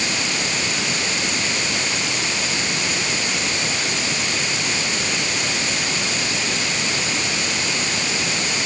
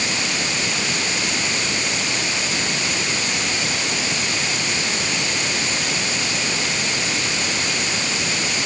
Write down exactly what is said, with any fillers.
(no speech)